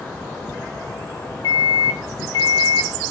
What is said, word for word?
(no speech)